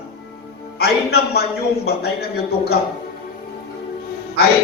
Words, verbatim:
haina manyumba, haina miotoka, haina